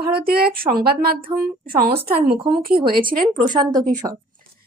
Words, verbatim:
ভারতীয় এক সংবাদ মাধ্যম সংস্থার মুখোমুখি হয়েছিলেন প্রশান্ত কিশোর।